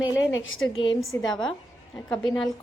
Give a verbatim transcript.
ಮೇಲೆ next games ಇದಾವೆ. ಕಬ್ಬಿನಲ್ಲಿ